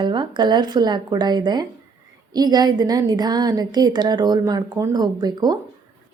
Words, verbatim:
ಅಲ್ವಾ, ಕಲರ್ಫುಲ್ಲಾಗಿ ಕೂಡ ಇದೆ. ಈಗ ಇದನ್ನು ನಿಧಾನಕ್ಕೆ ಈ ಥರ ರೋಲ್ ಮಾಡ್ಕೊಂಡು ಹೋಗಬೇಕು.